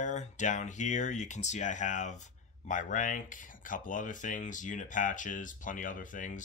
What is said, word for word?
Down here, you can see I have my rank, a couple other things, unit patches, plenty other things.